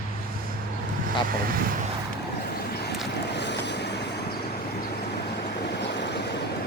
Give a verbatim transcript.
ครับผม